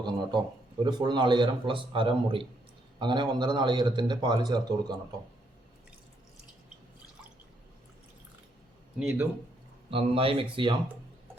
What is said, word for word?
കേട്ടോ. ഒരു ഫുൾ നാളികേരം പ്ലസ് അരമുറി, അങ്ങനെ ഒന്നര നാളികേരത്തിൻ്റെ പാല് ചേർത്ത് കൊടുക്കണം കേട്ടോ. ഇനി ഇതും നന്നായി മിക്സ് ചെയ്യാം.